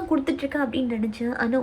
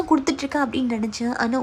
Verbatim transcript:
கொடுத்துட்ருக்கேன் அப்படின்னு நினச்சேன். ஆனால்